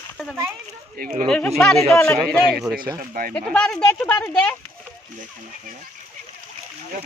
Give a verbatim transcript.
এগুলো বাড়ি দেওয়া লাগবে, একটু বাড়ি দে, একটু বাড়ি দে। দেখেন আপনারা